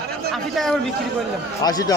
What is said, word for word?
আশি টাকা বিক্রি করলাম। আশি টাকা।